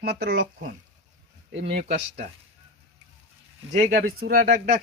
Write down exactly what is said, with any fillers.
একমাত্র লক্ষণ এই মিউকাসটা। যে গাভী চূড়া ডাক ডাক